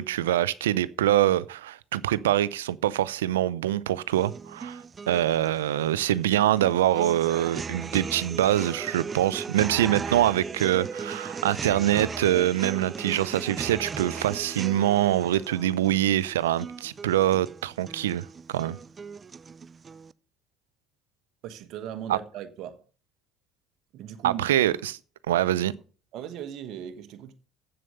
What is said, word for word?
tu vas acheter des plats tout préparés qui sont pas forcément bons pour toi. Euh, c'est bien d'avoir euh, des petites bases, je pense. Même si maintenant avec euh, Internet, euh, même l'intelligence artificielle, tu peux facilement en vrai te débrouiller et faire un petit plat tranquille quand même. Ouais, je suis totalement Ah, d'accord avec toi. Mais du coup, Après, euh, c- ouais, vas-y. ah, vas-y, vas-y, je je t'écoute.